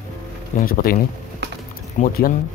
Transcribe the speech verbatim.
yang seperti ini. Kemudian